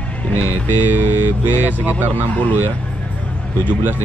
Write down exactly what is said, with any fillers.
Ini T B sekitar enam puluh ya. tujuh belas